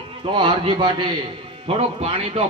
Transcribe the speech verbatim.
તો હરજી પાટી થોડુંક પાણી તો